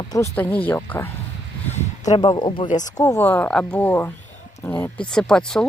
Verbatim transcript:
просто ніяка. Треба обов'язково або підсипати солому,